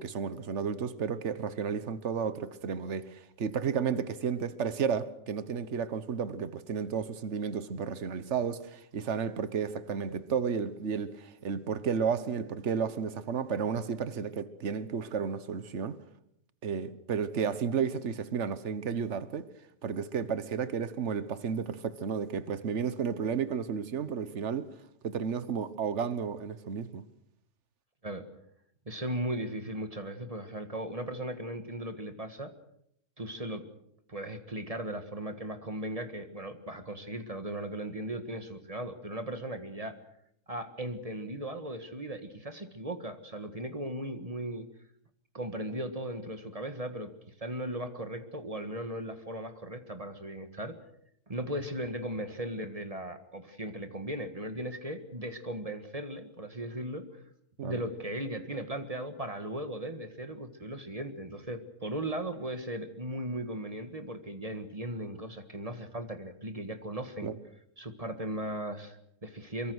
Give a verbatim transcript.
que son, bueno, que son adultos, pero que racionalizan todo a otro extremo, de que prácticamente que sientes, pareciera que no tienen que ir a consulta porque pues tienen todos sus sentimientos súper racionalizados y saben el porqué de exactamente todo y, el, y el, el por qué lo hacen y el por qué lo hacen de esa forma, pero aún así pareciera que tienen que buscar una solución, eh, pero que a simple vista tú dices, mira, no sé en qué ayudarte, porque es que pareciera que eres como el paciente perfecto, ¿no? De que pues me vienes con el problema y con la solución, pero al final te terminas como ahogando en eso mismo. Claro, eso es muy difícil muchas veces, porque al fin y al cabo, una persona que no entiende lo que le pasa, tú se lo puedes explicar de la forma que más convenga, que, bueno, vas a conseguir tarde o temprano que lo entienda y lo tienes solucionado. Pero una persona que ya ha entendido algo de su vida y quizás se equivoca, o sea, lo tiene como muy, muy comprendido todo dentro de su cabeza, pero quizás no es lo más correcto, o al menos no es la forma más correcta para su bienestar, no puedes simplemente convencerle de la opción que le conviene. Primero tienes que desconvencerle, por así decirlo, de Claro. lo que él ya tiene planteado para luego desde cero construir lo siguiente. Entonces, por un lado puede ser muy, muy conveniente porque ya entienden cosas que no hace falta que le explique, ya conocen Claro. sus partes más deficientes